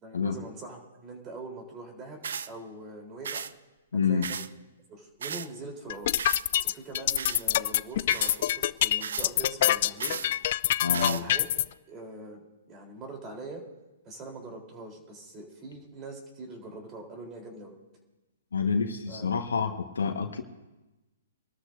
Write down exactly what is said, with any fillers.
ده انا لازم انصحك ان انت اول ما تروح دهب او نويبع هتلاقي امم. ناس بتزور منهم جزيره فرعون، وفي كمان آه، غرفه غطس في منطقه كده اسمها الدهليز. آه، اه حاجات آه، يعني مرت عليا بس انا ما جربتهاش، بس في ناس كتير جربتها وقالوا ان هي جامده قوي. انا نفسي ف الصراحه كنت اطلع